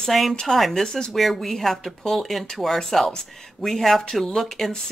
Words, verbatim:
Same time, this is where we have to pull into ourselves. We have to look and see